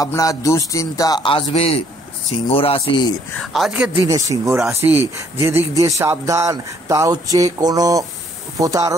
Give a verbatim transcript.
আপনার দুশ্চিন্তা আসবে। সিংহ রাশি, আজকের দিনে সিংহ রাশি যেদিক দিয়ে সাবধান তা হচ্ছে কোনো প্রতারণা